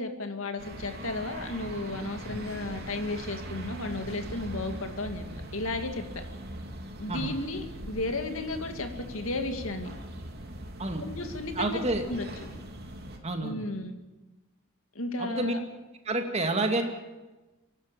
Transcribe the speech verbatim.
చెప్పాను. వాడసలు చెత్త ఎదవ. నువ్వు అనవసరంగా టైం వేస్ట్ చేసుకుంటున్నావు. వాడిని వదిలేస్తే నువ్వు బాగుపడతావు అని చెప్పా. ఇలాగే చెప్పా. ఆహా! దీన్ని వేరే విధంగా కూడా చెప్పొచ్చు ఇదే విషయాన్ని. అవును. కొంచెం సున్నితంగా కాకపోతే చెప్పుండొచ్చు. అవును. హ్మ్. ఇంకా కాకపోతే మీరు కరెక్టే. అలాగే